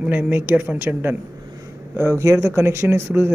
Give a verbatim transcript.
make your function done. Uh, here the connection is through